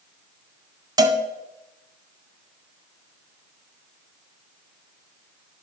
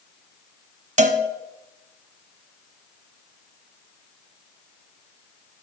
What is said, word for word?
(no speech)